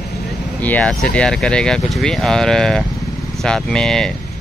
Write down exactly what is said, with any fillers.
ये हाथ से तैयार करेगा कुछ भी, और साथ में